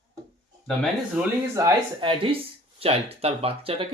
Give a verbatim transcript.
The man is rolling his eyes at his child. তার বাচ্চাটাকে